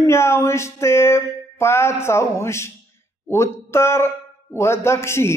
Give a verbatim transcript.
शून्यांश ते पाच अंश उत्तर व दक्षिण